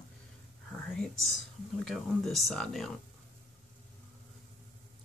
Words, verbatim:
Alright, so I'm going to go on this side now.